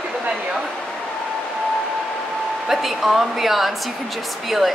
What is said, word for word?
The menu. But the ambiance, you can just feel it.